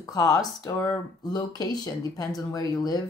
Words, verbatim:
cost or location, depends on where you live.